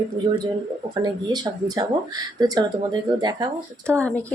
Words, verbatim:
পুজোর জন্য ওখানে গিয়ে সব গুছাবো। তো চলো তোমাদেরকেও দেখাবো। তো আমি